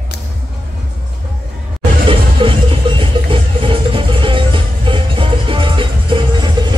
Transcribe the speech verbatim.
(no speech)